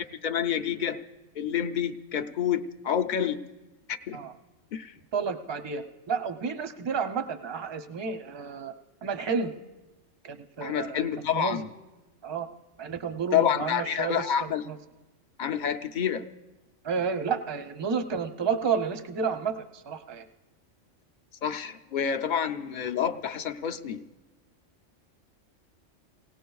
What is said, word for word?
ثمانية جيجا، الليمبي، كتكوت، عوكل. اه طلق بعديها. لا وفي ناس كتير عامة، اسمه ايه؟ آه احمد حلمي كان في احمد حلمي طبعا. اه مع ان كان دوره طبعا بعديها بقى عمل عمل حاجات كتيرة. ايوه ايوه. لا الناظر كان انطلاقه لناس كتير عامة الصراحة يعني. صح. وطبعا الاب حسن حسني.